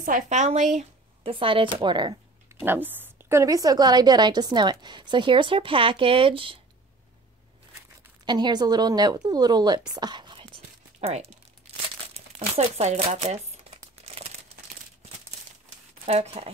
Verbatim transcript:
So I finally decided to order, and I'm going to be so glad I did. I just know it. So here's her package, and here's a little note with the little lips. Oh, I love it. All right. I'm so excited about this. Okay.